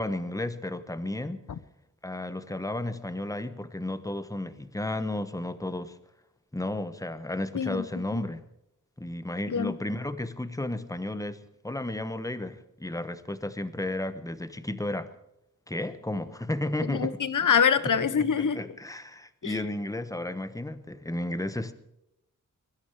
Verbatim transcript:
en inglés, pero también a los que hablaban español ahí, porque no todos son mexicanos o no todos, no, o sea, han escuchado Sí, ese nombre. Y imagi- lo claro. primero que escucho en español es, hola, me llamo Leiber. Y la respuesta siempre era, desde chiquito era, ¿qué? ¿Cómo? Sí, ¿no? A ver otra vez. Y en inglés, ahora imagínate, en inglés es